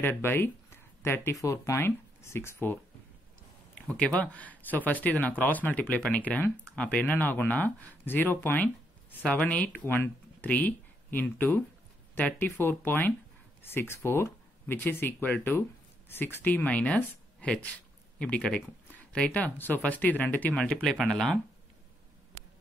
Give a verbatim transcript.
divided by thirty-four point six four. ஓகேவா? So first இதை நான் கிராஸ் மல்டிப்ளை பண்ணிக்கிறேன். அப்போ என்னென்ன ஆகும்னா zero point seven eight one three into thirty four point six four which is equal to sixty minus H இப்படி கிடைக்கும். ரைட்டா? ஸோ ஃபர்ஸ்ட் இது ரெண்டுத்தையும் மல்டிப்ளை பண்ணலாம்.